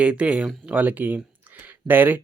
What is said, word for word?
అయితే వాళ్ళకి డైరెక్ట్